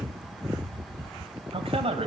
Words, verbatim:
How can I